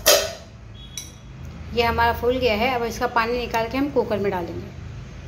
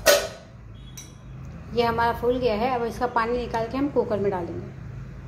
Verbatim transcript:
ये हमारा फूल गया है। अब इसका पानी निकाल के हम कुकर में डालेंगे।